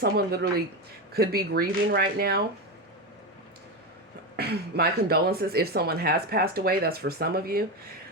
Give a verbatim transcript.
Someone literally could be grieving right now. My condolences if someone has passed away. That's for some of you.